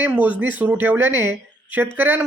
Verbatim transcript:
मोजणी सुरू ठेवल्याने शेतकऱ्यांमध्ये